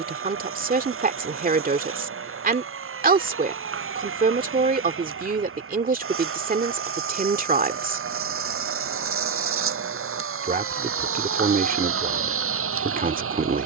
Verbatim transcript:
to hunt up certain facts in Herodotus, and elsewhere, confirmatory of his view that the English were the descendants of the Ten Tribes. Rapidly put to the formation of blood would consequently